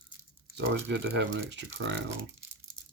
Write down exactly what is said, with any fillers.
It's always good to have an extra crown.